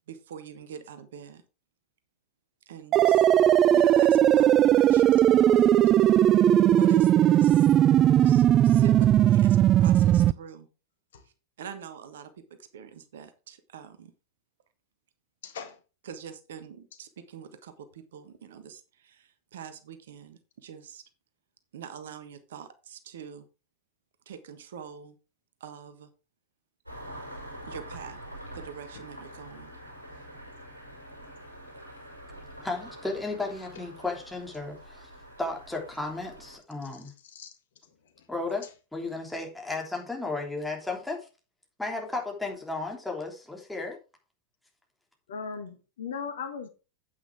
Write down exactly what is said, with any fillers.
before you even get out of bed. And just, sit with me as I process through. And I know a lot of people experience that, um, because just in speaking with a couple of people, you know, this past weekend, just not allowing your thoughts to take control of your path, the direction that you're going. Huh? Did anybody have any questions or thoughts or comments? Um, Rhoda, were you going to say add something, or you had something? Might have a couple of things going, so let's let's hear it. Um, no, I was